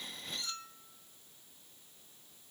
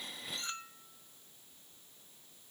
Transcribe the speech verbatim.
(no speech)